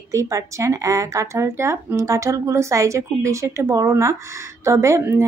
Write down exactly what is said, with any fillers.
দেখতেই পাচ্ছেন কাঁঠালটা কাঁঠালগুলো সাইজে খুব বেশি একটা বড় না, তবে